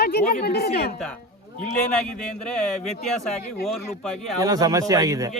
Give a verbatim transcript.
ಹೋಗಿ ಬಿಡಿಸಿ ಅಂತ. ಇಲ್ಲೇನಾಗಿದೆ ಅಂದ್ರೆ ವ್ಯತ್ಯಾಸ ಆಗಿ ಓವರ್ ಲೂಪ್ ಆಗಿ ಸಮಸ್ಯೆ ಆಗಿದೆ.